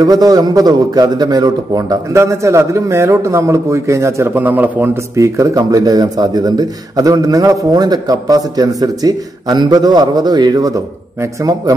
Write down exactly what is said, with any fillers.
എഴുപതോ എൺപതോ വെക്കുക, അതിന്റെ മേലോട്ട് പോകണ്ട. എന്താണെന്ന് വെച്ചാൽ അതിലും മേലോട്ട് നമ്മൾ പോയി കഴിഞ്ഞാൽ ചിലപ്പോൾ നമ്മളെ ഫോണിന്റെ സ്പീക്കർ കംപ്ലൈന്റ് ആകാൻ സാധ്യതയുണ്ട്. അതുകൊണ്ട് നിങ്ങളെ ഫോണിന്റെ കപ്പാസിറ്റി അനുസരിച്ച് അൻപതോ അറുപതോ എഴുപതോ മാക്സിമം